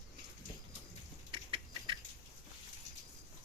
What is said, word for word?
(no speech)